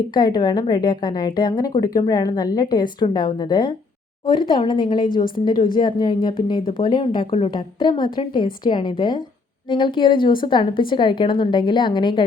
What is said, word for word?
തിക്കായിട്ട് വേണം റെഡിയാക്കാനായിട്ട്. അങ്ങനെ കുടിക്കുമ്പോഴാണ് നല്ല ടേസ്റ്റ് ഉണ്ടാവുന്നത്. ഒരു തവണ നിങ്ങൾ ഈ ജ്യൂസിൻ്റെ രുചി അറിഞ്ഞു കഴിഞ്ഞാൽ പിന്നെ ഇതുപോലെ ഉണ്ടാക്കുള്ളൂ കേട്ടോ. അത്രമാത്രം ടേസ്റ്റിയാണിത്. നിങ്ങൾക്ക് ഈ ഒരു ജ്യൂസ് തണുപ്പിച്ച് കഴിക്കണം എന്നുണ്ടെങ്കിൽ അങ്ങനെയും